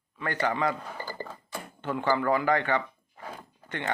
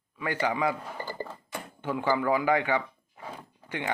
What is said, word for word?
ไม่สามารถทนความร้อนได้ครับซึ่ง